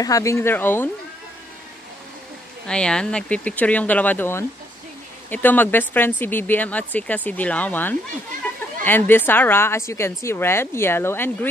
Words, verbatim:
Having their own. Ayan, nagpipicture yung dalawa doon. Ito, mag-best friend si B B M at si Kasi Dilawan. And this Sarah, as you can see, red, yellow, and green.